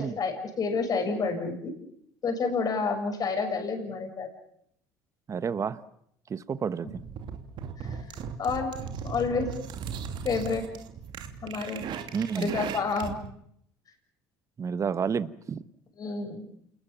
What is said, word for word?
शाय- शेर व शायरी पढ़ रही थी, तो अच्छा थोड़ा मुशायरा कर ले तुम्हारे साथ। अरे वाह, किसको पढ़ रहे थे? और ऑलवेज फेवरेट हमारे हम्म, मिर्जा साहब। मिर्जा गालिब। हम्म,